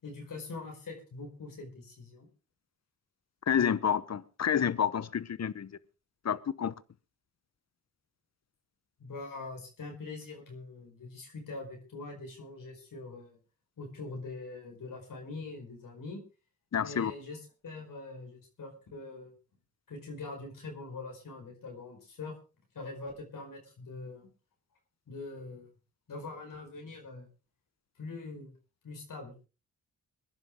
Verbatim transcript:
L'éducation affecte beaucoup cette décision. Très important, très important ce que tu viens de dire. Tu as tout compris. Bah, c'était un plaisir de, de discuter avec toi, d'échanger sur, euh, autour des- de la famille et des amis. Merci beaucoup. Et j'espère euh, j'espère que, que tu gardes une très bonne relation avec ta grande sœur, car elle va te permettre de, de, d'avoir un avenir euh, plus, plus stable.